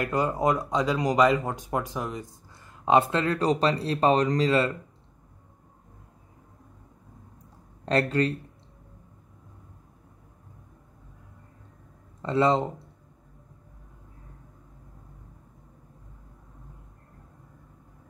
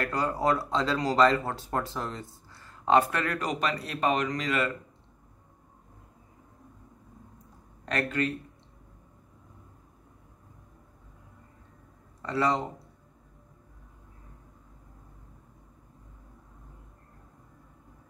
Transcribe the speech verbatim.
or other mobile hotspot service. After it, open ePowerMirror, agree, allow,